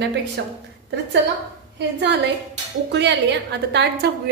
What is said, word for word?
पेक्षा तर चला हे झालंय, उकळी आली आहे, आता ताट झाकूया.